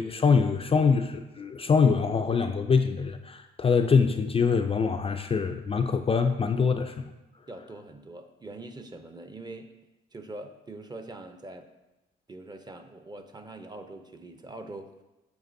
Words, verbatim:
双语双语双语文化和两国背景的人，他的挣钱机会往往还是蛮可观、蛮多的，是吗？要多很多。原因是什么呢？因为就是说，比如说像在，比如说像我常常以澳洲举例子，澳洲